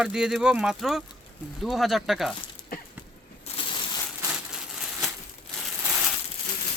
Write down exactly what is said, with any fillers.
দিয়ে দেব মাত্র দু হাজার টাকা।